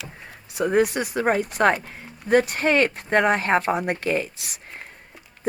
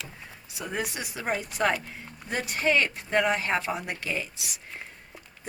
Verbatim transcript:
So this is the right side. The tape that I have on the gates.